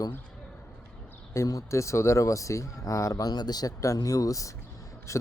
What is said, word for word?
এই মুহূর্তে সৌদি আরব আছি আর বাংলাদেশে একটা নিউজ